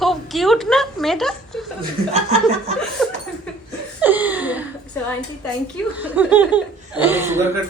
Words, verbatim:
খুব কিউট না মেয়েটা? So auntie, thank you. Sugar cut